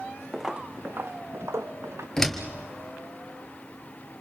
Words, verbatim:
(no speech)